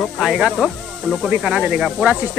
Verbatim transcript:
आएगा तो उन लोग को भी खाना दे देगा। पूरा सिस्टम